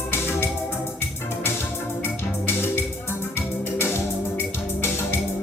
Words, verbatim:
(no speech)